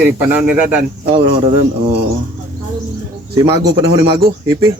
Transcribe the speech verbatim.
Panahon ni Radan. Oh, panahon Radan. Oh. Si Mago, panahon ni Mago, hippie.